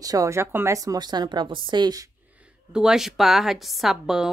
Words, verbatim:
Ó, já começo mostrando pra vocês duas barras de sabão